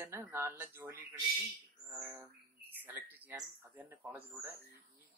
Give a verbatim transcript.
തന്നെ നല്ല ജോലികളിൽ സെലക്ട് ചെയ്യാനും അത് തന്നെ കോളേജിലൂടെ ഈ